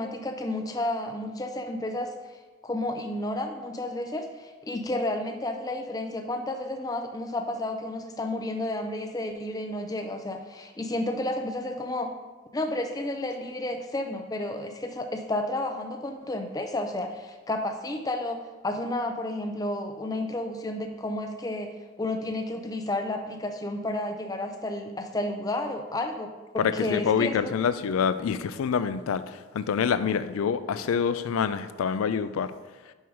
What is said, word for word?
problemática que mucha- muchas empresas como ignoran muchas veces y que realmente hace la diferencia. ¿Cuántas veces no ha- nos ha pasado que uno se está muriendo de hambre y ese delivery no llega? O sea, y siento que las empresas es como, no, pero es que es el delivery externo, pero es que está está trabajando con tu empresa, o sea, capacítalo, haz una, por ejemplo, una introducción de cómo es que uno tiene que utilizar la aplicación para llegar hasta el, hasta el lugar o algo, para que porque sepa es que ubicarse en la ciudad. Y es que es fundamental. Antonella, mira, yo hace dos semanas estaba en Valledupar